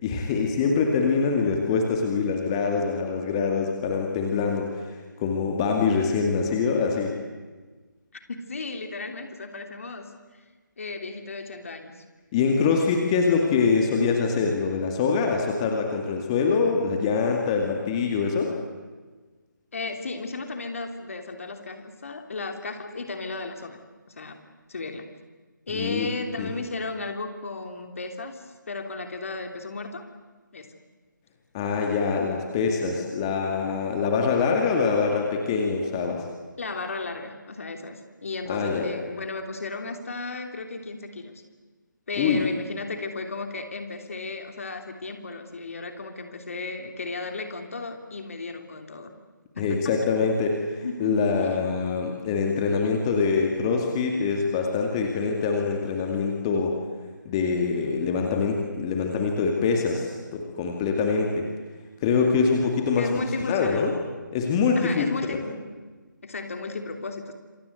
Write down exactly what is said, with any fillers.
Y, y siempre terminan y les cuesta subir las gradas, bajar las gradas, paran temblando, como Bambi recién nacido, así. Sí, literalmente, o sea, parecemos eh, viejito de ochenta años. Y en CrossFit, ¿qué es lo que solías hacer? ¿Lo de la soga? ¿Azotarla contra el suelo? ¿La llanta, el martillo, eso? Eh, sí, me hicieron también las de saltar las cajas, las cajas y también la de la soga, o sea, subirla. Eh, Mm, también me mm. hicieron algo con pesas, pero con la que es la de peso muerto. Eso. Ah, ya, las pesas. ¿La, la barra larga o la barra pequeña usabas? La barra larga, o sea, esa es. Y Ah, entonces, eh, ya. bueno, me pusieron hasta creo que quince kilos. Pero Uy. imagínate que fue como que empecé, o sea, hace tiempo lo hacía y ahora como que empecé, quería darle con todo y me dieron con todo. Exactamente. La- el entrenamiento de CrossFit es bastante diferente a un entrenamiento de levantamiento, levantamiento de pesas, pues, completamente. Creo que es un poquito más Es funcional, multifuncional. ¿no? Es Ajá, es multi, multifuncional. exacto, multipropósito.